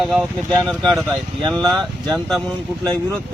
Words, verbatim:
गावातले बॅनर काढत आहेत, यांना जनता म्हणून कुठलाही विरोध